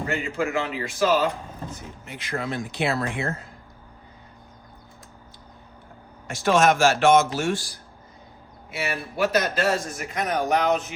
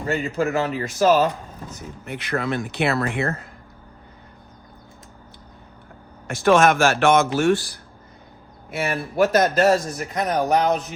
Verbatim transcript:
I'm ready to put it onto your saw. Let's see, make sure I'm in the camera here. I still have that dog loose. And what that does is it kind of allows you